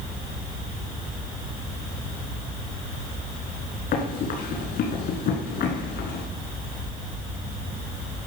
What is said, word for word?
(no speech)